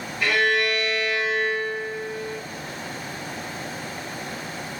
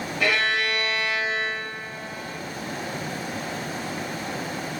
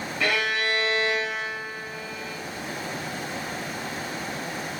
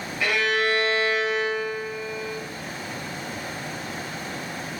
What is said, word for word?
(no speech)